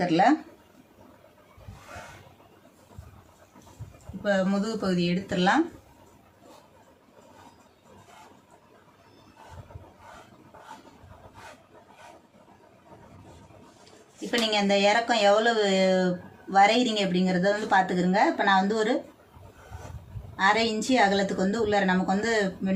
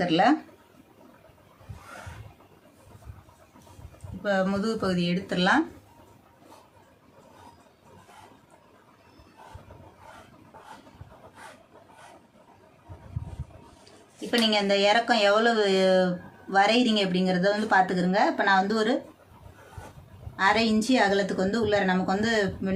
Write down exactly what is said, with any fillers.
இப்போ முதுகு பகுதி எடுத்துடலாம். இப்போ நீங்கள் இந்த இறக்கம் எவ்வளவு வரைகிறீங்க அப்படிங்கிறத வந்து பார்த்துக்கிறங்க. இப்போ நான் வந்து ஒரு அரை இன்ச்சு அகலத்துக்கு வந்து உள்ள நமக்கு வந்து